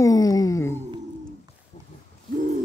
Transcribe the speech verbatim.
Ooh.